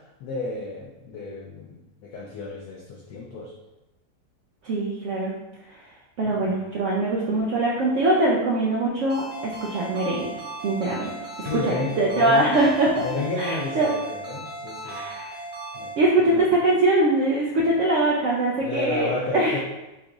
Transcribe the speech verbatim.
de, de, de canciones de estos tiempos. Sí, claro. Pero bueno, Joan, me gustó mucho hablar contigo. Te recomiendo mucho escuchar merengue, sinceramente. Escucha, te, te va y escúchate esta canción, escúchate La Vaca, o sea, sé que...